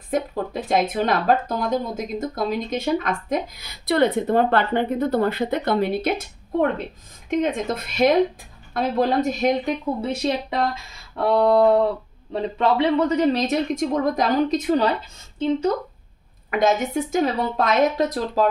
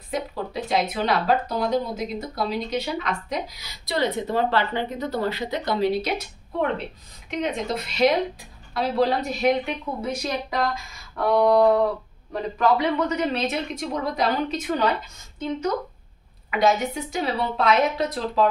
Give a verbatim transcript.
Accept করতে চাইছো না, বাট তোমাদের মধ্যে কিন্তু কমিউনিকেশন আসতে চলেছে, তোমার পার্টনার কিন্তু তোমার সাথে কমিউনিকেট করবে, ঠিক আছে। তো হেলথ আমি বললাম যে হেলথে খুব বেশি একটা মানে প্রবলেম বলতে যে মেজর কিছু বলবো তেমন কিছু নয়, কিন্তু ডাইজেস্ট সিস্টেম এবং পায়ে একটা চোট